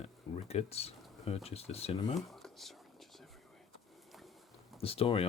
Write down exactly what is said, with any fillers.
Ricketts purchased a cinema. The story